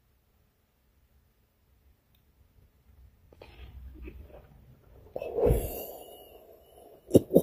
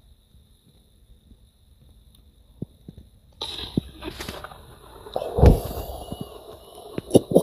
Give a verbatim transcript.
(no speech)